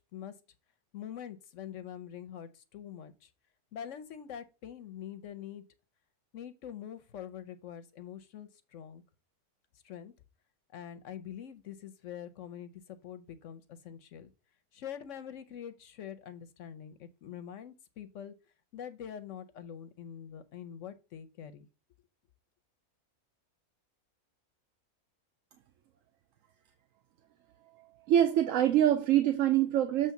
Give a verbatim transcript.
must moments when remembering hurts too much. Balancing that pain need a need need to move forward requires emotional strong strength, and I believe this is where community support becomes essential. Shared memory creates shared understanding. It reminds people that they are not alone in the in what they carry. Yes, that idea of redefining progress